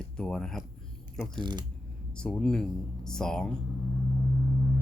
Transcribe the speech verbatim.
ตัวนะครับก็คือศูนย์ หนึ่ง สอง